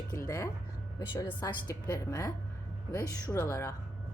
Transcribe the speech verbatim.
şekilde ve şöyle saç diplerime ve şuralara